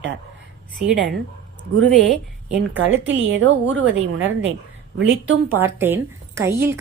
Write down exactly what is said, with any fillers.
விட்டார். சீடன், குருவே, என் கழுத்தில் ஏதோ ஊறுவதை உணர்ந்தேன். விழித்தும் பார்த்தேன். கையில்